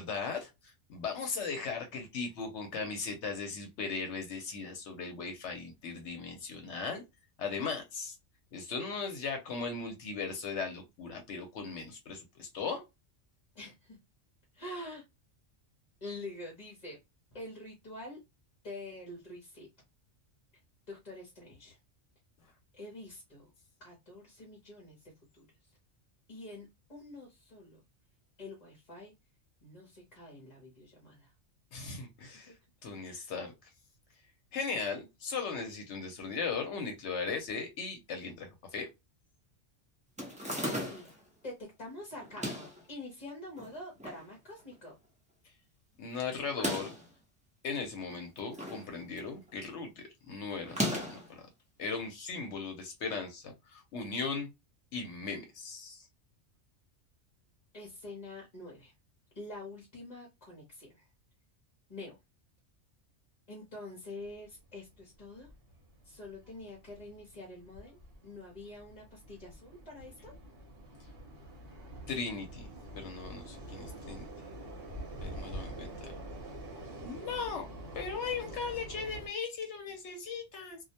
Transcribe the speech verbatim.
¿Verdad? Vamos a dejar que el tipo con camisetas de superhéroes decida sobre el Wi-Fi interdimensional. Además, esto no es ya como el multiverso de la locura, pero con menos presupuesto. Luego dice, el ritual del reset. Doctor Strange, he visto catorce millones de futuros y en uno solo el Wi-Fi no se cae en la videollamada. Tony Stark. Genial, solo necesito un destornillador, un núcleo A R S y alguien trajo café. Detectamos a Camo, iniciando modo drama cósmico. Narrador. En ese momento comprendieron que el router no era un aparato, era un símbolo de esperanza, unión y memes. Escena nueve. La última conexión. Neo. Entonces, ¿esto es todo? ¿Solo tenía que reiniciar el módem? ¿No había una pastilla azul para esto? Trinity. Pero no, no sé quién es Trinity. Pero me lo voy a inventar. No, pero hay un cable H D M I si lo necesitas.